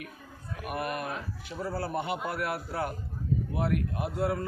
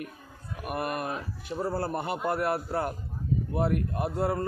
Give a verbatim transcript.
శబరిమల మహాపాదయాత్ర వారి ఆధ్వర్యంలో